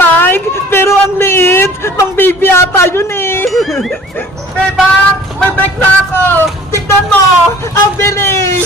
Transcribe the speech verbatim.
Mike, pero ang liit. Pang baby ata yun eh. Diba? May bike na ako. Tignan mo. Ang bilis.